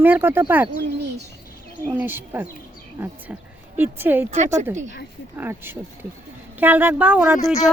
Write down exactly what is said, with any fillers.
মেয়ের কত পাক? উনিশ। উনিশ পাক। আচ্ছা, ইচ্ছে ইচ্ছে কত? আটষট্টি। খেয়াল রাখবা ওরা দুইজন